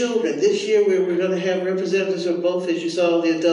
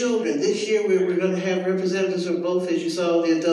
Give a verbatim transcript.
children. This year we're, we're going to have representatives from both, as you saw, the adult